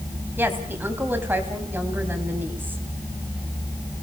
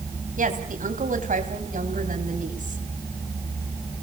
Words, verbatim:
Yes, the uncle a trifle younger than the niece.